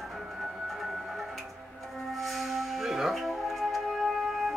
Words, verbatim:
There you go.